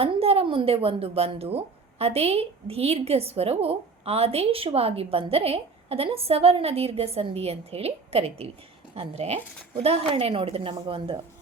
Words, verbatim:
ಒಂದರ ಮುಂದೆ ಒಂದು ಬಂದು ಅದೇ ದೀರ್ಘ ಸ್ವರವು ಆದೇಶವಾಗಿ ಬಂದರೆ ಅದನ್ನು ಸವರ್ಣ ದೀರ್ಘ ಸಂಧಿ ಅಂಥೇಳಿ ಕರಿತೀವಿ. ಅಂದರೆ ಉದಾಹರಣೆ ನೋಡಿದರೆ ನಮಗೆ ಒಂದು